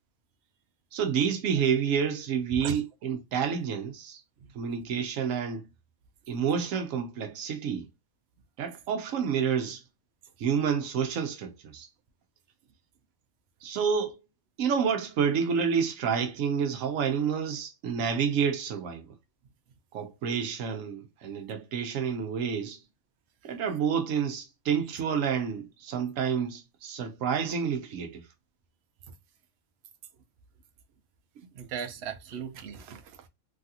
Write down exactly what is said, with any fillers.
So these behaviors reveal intelligence, communication, and emotional complexity that often mirrors human social structures. So, you know what's particularly striking is how animals navigate survival, cooperation, and adaptation in ways that are both instinctual and sometimes surprisingly creative. That's absolutely.